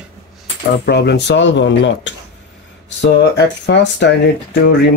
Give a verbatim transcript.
our problem solved or not. So at first I need to remove